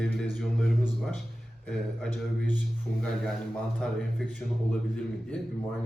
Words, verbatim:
lezyonlarımız var. Ee, acaba bir fungal yani mantar enfeksiyonu olabilir mi diye bir muayene